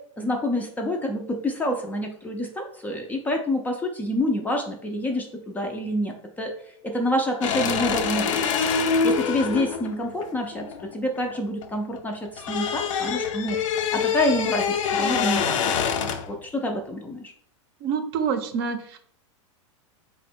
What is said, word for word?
знакомясь с тобой, как бы подписался на некоторую дистанцию, и поэтому, по сути, ему не важно, переедешь ты туда или нет. Это, это на ваши отношения не должно быть. Если тебе здесь с ним комфортно общаться, то тебе также будет комфортно общаться с ним и там, потому что, ну, а какая ему разница? Всё равно не- Вот что ты об этом думаешь? Ну точно.